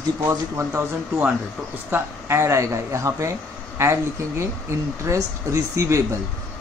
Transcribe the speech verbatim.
deposit one thousand two hundred, तो उसका add आएगा, यहाँ पे ऐड लिखेंगे इंटरेस्ट रिसीवेबल,